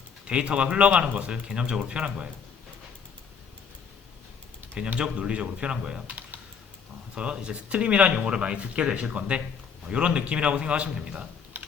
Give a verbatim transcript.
데이터가 흘러가는 것을 개념적으로 표현한 거예요. 개념적, 논리적으로 표현한 거예요. 어, 그래서 이제 스트림이라는 용어를 많이 듣게 되실 건데 어, 이런 느낌이라고 생각하시면 됩니다.